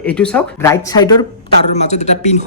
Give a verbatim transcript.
এইটো চাওক ৰাইট সাইডৰ তাৰৰ মাজত এটা পিন